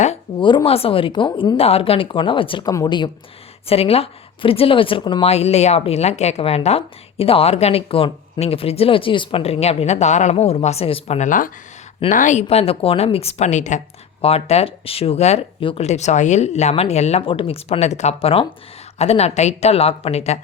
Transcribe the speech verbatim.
ஒரு மாதம் வரைக்கும் இந்த ஆர்கானிக் கோனை வச்சுருக்க முடியும். சரிங்களா? ஃப்ரிட்ஜில் வச்சுருக்கணுமா இல்லையா அப்படின்லாம் கேட்க வேண்டாம். இது ஆர்கானிக் கோன். நீங்கள் ஃப்ரிட்ஜில் வச்சு யூஸ் பண்ணுறீங்க அப்படின்னா தாராளமாக ஒரு மாதம் யூஸ் பண்ணலாம். நான் இப்போ அந்த கோனை மிக்ஸ் பண்ணிட்டேன். Water, sugar, eucalyptus oil, lemon எல்லாம் போட்டு மிக்ஸ் பண்ணதுக்கப்புறம் அதை நான் டைட்டாக லாக் பண்ணிட்டேன்.